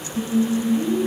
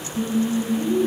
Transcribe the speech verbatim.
(no speech)